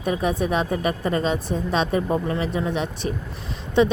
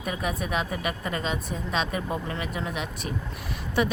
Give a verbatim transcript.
দাঁতের কাছে দাঁতের ডাক্তারের কাছে দাঁতের প্রবলেমের জন্য যাচ্ছি। তো